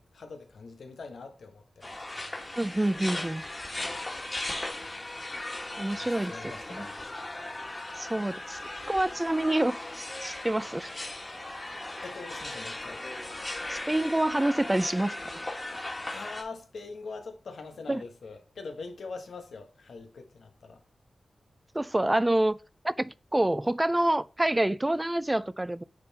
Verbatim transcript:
肌で感じてみたいなって思って。うんうんうんうん。面白いですよね。そうです。ここはちなみに知ってます？スペイン語は話せたりしますか？ああ、スペイン語はちょっと話せないです。けど勉強はしますよ。はい、行くってなったら。そうそう、あの、なんか結構他の海外、東南アジアとかでも